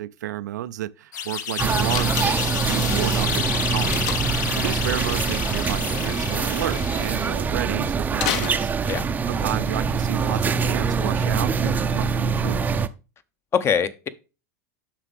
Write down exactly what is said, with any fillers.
pheromones that work like an alarm. These pheromones make your mitochondria alert and ready to attack. Yeah, sometimes I can see lots of ants rush out. Okay,